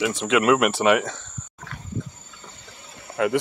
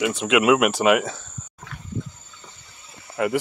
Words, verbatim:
Getting some good movement tonight. All right, this